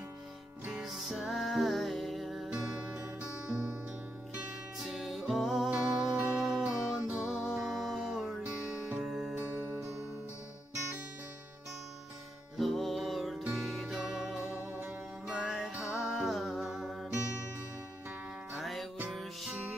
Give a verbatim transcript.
desire to honor you, Lord, with all my heart I worship